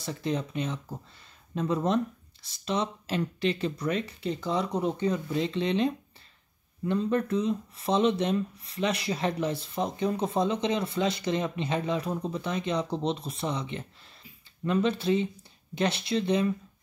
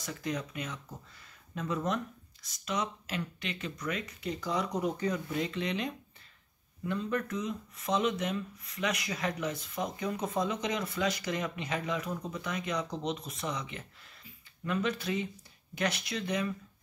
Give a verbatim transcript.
सकते हैं अपने आप को। Number one, stop and take a break, कि कार को रोकें और ब्रेक ले लें। Number two, follow them, flash your headlights, कि उनको फॉलो करें और फ्लैश करें अपनी हेडलाइट, उनको बताएं कि आपको बहुत गुस्सा आ गया। Number three, gesture them,